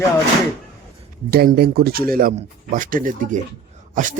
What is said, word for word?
ড্যাং ড্যাং করে চলে এলাম বাস স্ট্যান্ডের দিকে। আসতে